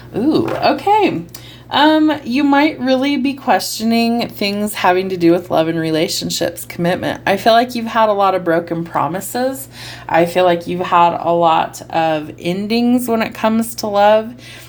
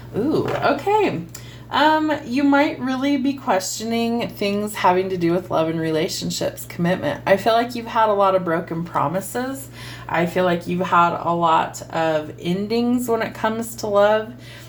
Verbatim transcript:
Ooh, okay. Um, you might really be questioning things having to do with love and relationships, commitment. I feel like you've had a lot of broken promises. I feel like you've had a lot of endings when it comes to love.